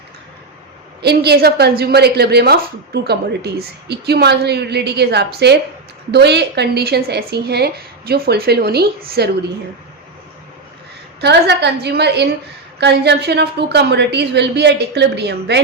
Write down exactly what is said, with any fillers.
In case of consumer equilibrium of to commodities, इक्यू marginal utility के हिसाब से दो ये कंडीशंस ऐसी हैं जो फुलफिल होनी जरूरी हैं. Thus, a consumer in consumption of two commodities will be at equilibrium when